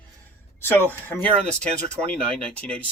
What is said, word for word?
So I'm here on this Tensor twenty-nine nineteen eighty-six